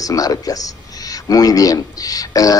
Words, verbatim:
marcas. Muy bien. Uh,